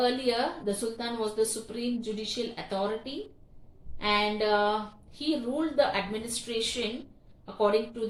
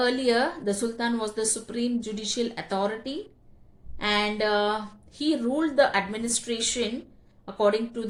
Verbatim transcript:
Earlier, the Sultan was the supreme judicial authority, and uh, he ruled the administration according to